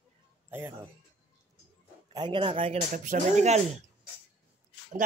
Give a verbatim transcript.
Ayan o. Kain ka na, kain ka na. Tapos na medical.